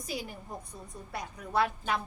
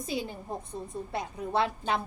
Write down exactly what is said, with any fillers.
สี่หนึ่งหกศูนย์ศูนย์แปดหรือว่านำ